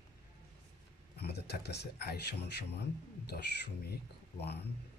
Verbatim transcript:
আমাদের থাকতেছে আই সমান সমান দশমিক ওয়ান